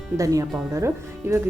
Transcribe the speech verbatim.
ಧನಿಯಾ powder. ಇವಾಗ